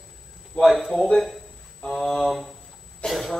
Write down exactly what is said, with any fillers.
Like fold it, um, so turn